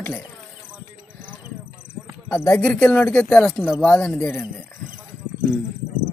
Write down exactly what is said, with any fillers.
అట్లే ఆ దగ్గరికి వెళ్ళినోడికే తెలుస్తుంది ఆ బాధ అనేది ఏంటంటే